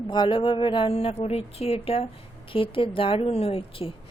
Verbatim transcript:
ভালোভাবে রান্না করেছি, এটা খেতে দারুণ হয়েছে।